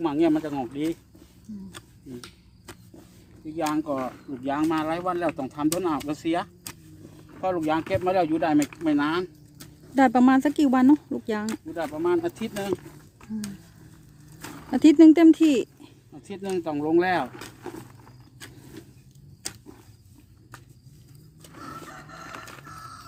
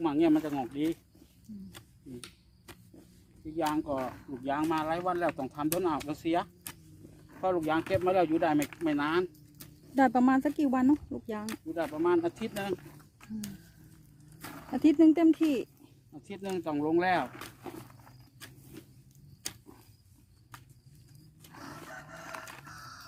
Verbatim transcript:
หมักเนี่ยมันจะงอกดีอีกอย่างก็ลูกยางมาหลายวันแล้วต้องทำต้นอ่าวแล้วเสียเพราะลูกยางเก็บมาแล้วอยู่ได้ไม่ไม่นานได้ประมาณสักกี่วันเนาะลูกยางอยู่ได้ประมาณอาทิตย์นึงอาทิตย์นึงเต็มที่อาทิตย์นึงต้องลงแล้ว